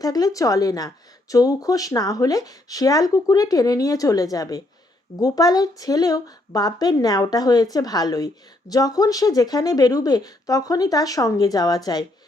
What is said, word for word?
থাকলে চলে না, চৌখোশ না হলে শেয়াল কুকুরে টেনে নিয়ে চলে যাবে। গোপালের ছেলেও বাপের ন্যাওটা হয়েছে ভালোই, যখন সে যেখানে বেরুবে তখনই তার সঙ্গে যাওয়া চাই।